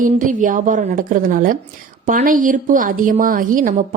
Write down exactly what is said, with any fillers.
இன்றி வியாபாரம் நடக்கிறதுனால பண ஈர்ப்பு அதிகமாகி நம்ம